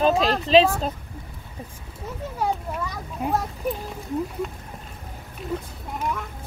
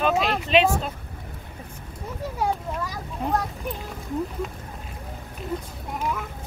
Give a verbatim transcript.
Okay, let's go. This is a vlog walking chair.